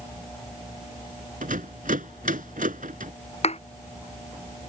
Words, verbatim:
(no speech)